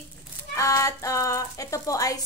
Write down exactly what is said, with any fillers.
At uh, ito po ay